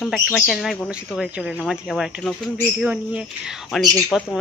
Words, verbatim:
Back to my channel. আমি বনশ্রী, তো চলে এলাম আজকে আবার একটা নতুন ভিডিও নিয়ে। অনেকদিন পর তোমার